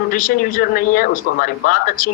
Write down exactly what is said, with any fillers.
nutrition user नहीं है, उसको हमारी बात अच्छी